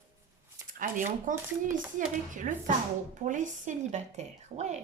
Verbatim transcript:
Allez, on continue ici avec le tarot pour les célibataires. Ouais.